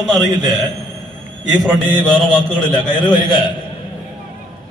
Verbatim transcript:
അറിയില്ലേ ഈ ഫ്രണ്ട് വേറെ വാക്കുകളില്ല കയറി വരിക